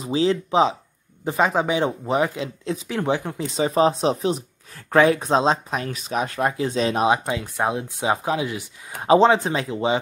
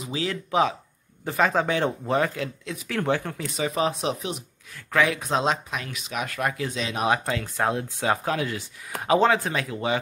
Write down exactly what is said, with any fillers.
weird, but the fact I made it work, and it's been working with me so far, so it feels great because I like playing Sky Strikers and I like playing Salads, so I've kind of just, I wanted to make it work.